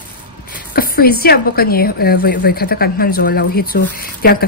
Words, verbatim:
ka freeze ya bokani voi voi khata kan man zo lo hi chu tiak